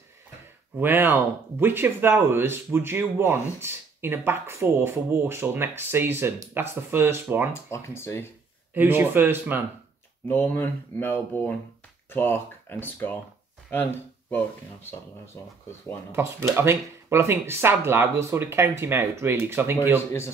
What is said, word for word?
Well, which of those would you want in a back four for Walsall next season? That's the first one. I can see. Who's Nor your first man? Norman, Melbourne, Clark and Scar. And, well, we can have Sadler as well, because why not? Possibly. I think, well, I think Sadler, we'll sort of count him out, really, because I think well, he'll...